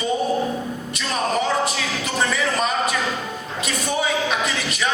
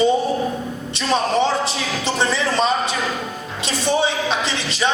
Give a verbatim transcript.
ou de uma morte do primeiro mártir, que foi aquele diário